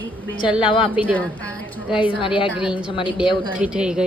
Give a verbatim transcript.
ચાલ લાવો આપી દો ગાઈઝ. મારી આ ગ્રીન છે, મારી બે ઉઠી થઈ ગઈ.